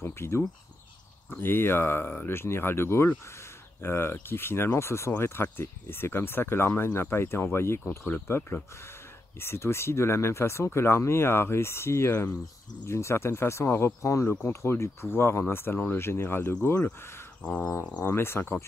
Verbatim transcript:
Pompidou et euh, le général de Gaulle, euh, qui finalement se sont rétractés. Et c'est comme ça que l'armée n'a pas été envoyée contre le peuple. Et c'est aussi de la même façon que l'armée a réussi euh, d'une certaine façon à reprendre le contrôle du pouvoir en installant le général de Gaulle en, en mai cinquante-huit.